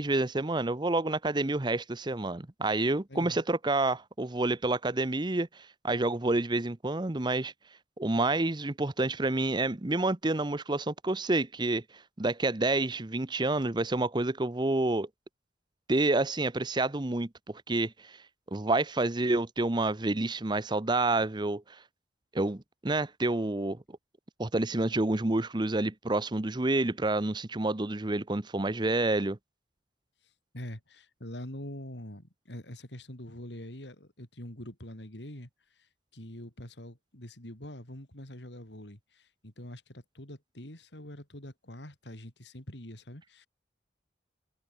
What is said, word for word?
vezes na semana, eu vou logo na academia o resto da semana. Aí eu comecei a Uhum. trocar o vôlei pela academia, aí jogo vôlei de vez em quando, mas o mais importante pra mim é me manter na musculação, porque eu sei que daqui a dez, vinte anos vai ser uma coisa que eu vou ter, assim, apreciado muito, porque vai fazer eu ter uma velhice mais saudável, eu, né, ter o fortalecimento de alguns músculos ali próximo do joelho, pra não sentir uma dor do joelho quando for mais velho. É, lá no. é- Essa questão do vôlei aí, eh, eu tinha um grupo lá na igreja que o pessoal decidiu, "Bora, vamos começar a jogar vôlei." Então, eu acho que era toda terça ou era toda quarta, a gente sempre ia, sabe?